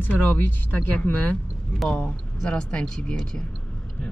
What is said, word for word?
co robić, tak jak my. O, zaraz ten ci wjedzie.